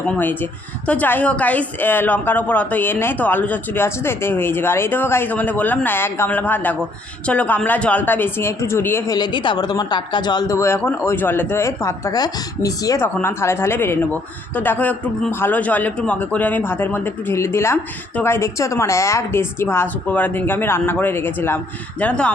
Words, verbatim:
এরকম হয়েছে। তো যাই হোক গাইস, লঙ্কার ওপর অত ইয়ে নেই, তো আলু চচ্চড়ি আছে তো এতে হয়ে যাবে। আর এই দেখো গাইস, তোমাদের বললাম না এক গামলা ভাত, দেখো চলো গামলা জলটা বেশি একটু ঝরিয়ে ফেলে দিই, তারপরে তোমার টাটকা জল দেবো এখন, ওই জলে দেবো ভাতটাকে মিশিয়ে তখন আমি থালে থালে বেড়ে নেবো। তো দেখো একটু ভালো জল একটু মগে করে আমি ভাতের মধ্যে একটু ঢেলে দিলাম। তো গাই দেখছো তোমার এক ডেস্কি ভাত শুক্রবারের দিনকে আমি রান্না করে রেখেছিলাম, জানো তো।